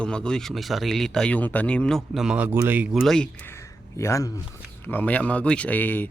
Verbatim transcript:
Mga guys, may sarili tayong tanim no ng mga gulay-gulay. Yan. Mamaya mga guys ay